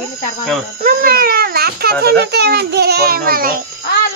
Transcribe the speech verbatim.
ini